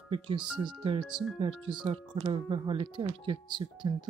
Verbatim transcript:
Bugün sizler için Bergüzar Koral ve Halit Ergenç çiftinde